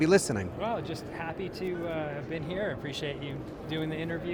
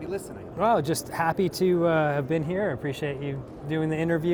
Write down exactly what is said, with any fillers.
Be listening. Well, just happy to uh, have been here. Appreciate you doing the interview.